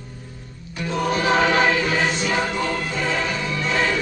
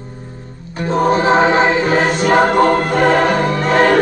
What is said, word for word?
Toda la iglesia con fe.